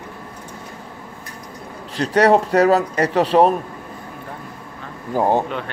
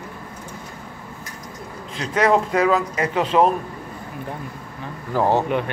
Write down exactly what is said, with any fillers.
Si ustedes observan, estos son... No.